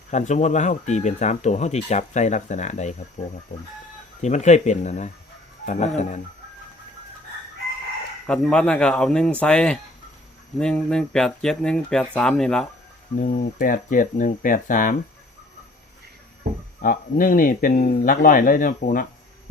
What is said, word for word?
คันสมมติว่าเฮาตีเป็นสามตัวเฮาที่จับใส่ลักษณะใดครับปูครับผมที่มันเคยเป็นนะนะการลักษณะกันวัดนั่นก็เอาหนึ่งใส่หนึ่งหนึ่งแปดเจ็ดหนึ่งแปดสามนี่ละหนึ่งแปดเจ็ดหนึ่งแปดสามเอาหนึ่งนี่เป็นหลักร้อยเลยนะปูนะ